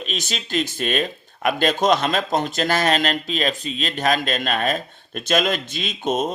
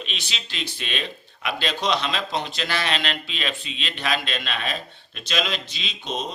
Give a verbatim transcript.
इसी ट्रिक से अब देखो हमें पहुंचना है N N P F C, ये ध्यान देना है। तो चलो जी को